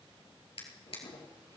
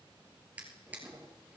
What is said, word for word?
(no speech)